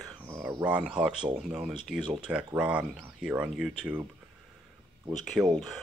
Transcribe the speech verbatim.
uh, Ron Huxell, known as Diesel Tech Ron here on YouTube, was killed